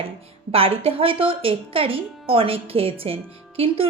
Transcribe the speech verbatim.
বাড়িতে হয়তো এক কারি অনেক খেয়েছেন, কিন্তু